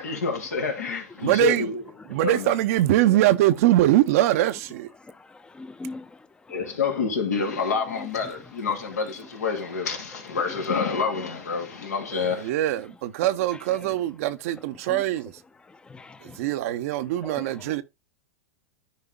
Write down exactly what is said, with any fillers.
You know what I'm saying? But they, but they starting to get busy out there too. But he love that shit. Yeah, Stokey should be a, a lot more better. You know what I'm saying? Better situation with him versus uh, Logan, bro. You know what I'm saying? Yeah, but Cuzzo, Cuzzo got to take them trains. Cause he like he don't do nothing that trick.